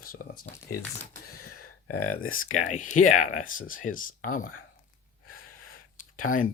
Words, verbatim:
so that's not his. Uh, this guy here, this is his armor. Tying